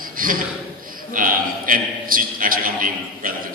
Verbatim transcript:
um, and she actually, Amadine, rather than